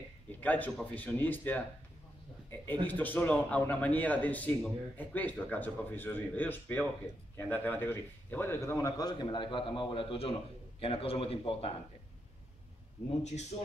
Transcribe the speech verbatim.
il calcio professionista è visto solo a una maniera del singolo, è questo il calcio professionista. Io spero che, che andate avanti così. E voglio ricordare una cosa che me l'ha ricordata Mauro l'altro giorno, che è una cosa molto importante: non ci sono